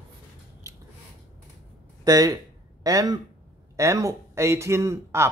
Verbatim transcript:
The M M eighteen up